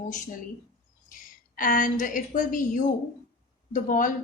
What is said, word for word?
emotionally, and it will be you, the ball